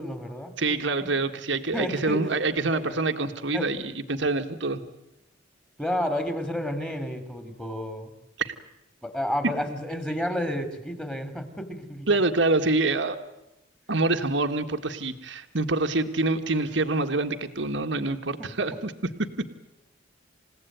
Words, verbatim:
¿no, verdad? Sí, claro, creo que sí. Hay que, hay que ser un- hay, hay que ser una persona construida y, y pensar en el futuro. Claro, hay que pensar en los nenes, como tipo, a- a- a- enseñarles desde chiquitos de que no. Claro, claro, sí. eh, amor es amor, no importa si, no importa si tiene, tiene el fierro más grande que tú, ¿no? No, no importa.